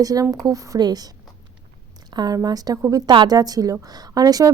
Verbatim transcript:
ছিলাম খুব ফ্রেশ আর মাছটা খুবই তাজা ছিল। অনেক সময়